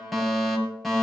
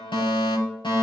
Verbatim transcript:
(no speech)